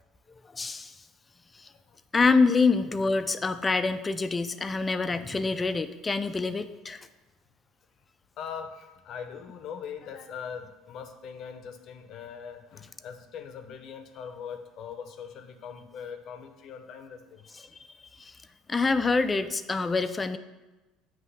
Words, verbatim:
I am leaning towards uh, Pride and Prejudice. I have never actually read it. Can you believe it? Uh, I do. No way. That's a must thing. And Justin, uh, Justin is a brilliant. Her what uh, was socially com- uh, commentary on timeless things. I have heard it's uh, very funny.